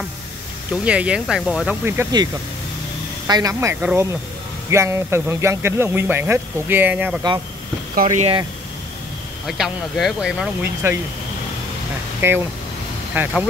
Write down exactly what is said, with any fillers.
Chủ nhà dán toàn bộ hệ thống pin cách nhiệt rồi. Tay nắm mạc chrome nè. Gioăng từ phần gioăng kính là nguyên bản hết của Kia nha bà con. Korea. Ở trong là ghế của em nó là nguyên xi. À, keo nè. Hệ thống